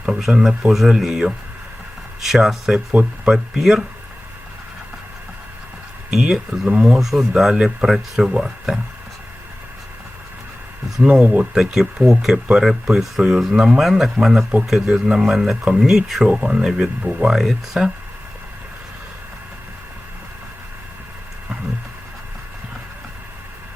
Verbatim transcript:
вже не пожалію. Час і папір. І зможу далі працювати. Знову таки, поки переписую знаменник, в мене поки зі знаменником нічого не відбувається.